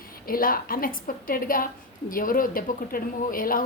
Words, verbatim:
ఇలా అన్ఎక్స్పెక్టెడ్గా ఎవరో దెబ్బ కొట్టడమో ఎలా